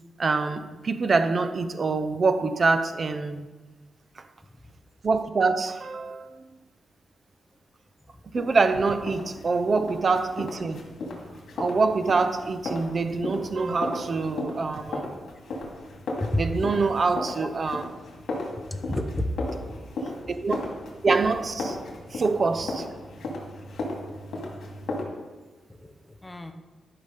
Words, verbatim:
Um, people that do not eat or walk without um, walk without people that do not eat or walk without eating or walk without eating, they do not know how to um, they do not know how to um, they, do not, they are not focused.